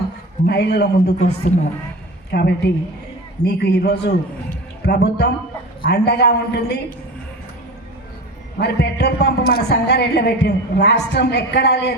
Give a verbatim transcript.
మహిళల ముందుకు వస్తున్నారు. కాబట్టి మీకు ఈరోజు ప్రభుత్వం అండగా ఉంటుంది. మరి పెట్రోల్ పంపు మన సంగారెడ్డిలో పెట్టింది, రాష్ట్రంలో ఎక్కడా లేదు.